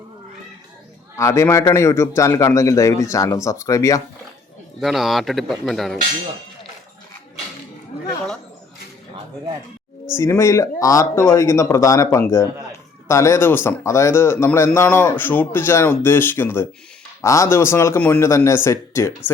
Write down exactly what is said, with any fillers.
ആദ്യമായിട്ടാണ് YouTube channel കാണുന്നതെങ്കിൽ ദയവായി ചാനൽ ഒന്ന് സബ്സ്ക്രൈബ് ചെയ്യാം. ഇതാണ് ആർട്ട് ഡിപ്പാർട്ട്മെൻ്റ് ആണ്. സിനിമയിൽ ആർട്ട് വഹിക്കുന്ന പ്രധാന പങ്ക് തലേ ദിവസം, അതായത് നമ്മൾ എന്നാണോ ഷൂട്ട് ചെയ്യാൻ ഉദ്ദേശിക്കുന്നത് ആ ദിവസങ്ങൾക്ക് മുന്നേ തന്നെ സെറ്റ്